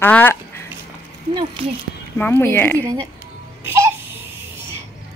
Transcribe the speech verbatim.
啊，毛母耶。